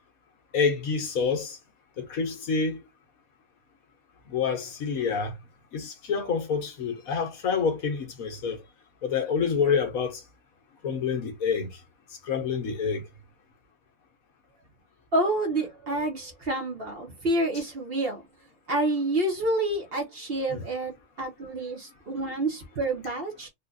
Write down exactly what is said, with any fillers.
eggy sauce, the crispy guacilia. It's pure comfort food. I have tried working it myself, but I always worry about crumbling the egg, scrambling the egg. Oh, the egg scramble. Fear is real. I usually achieve it at least once per batch.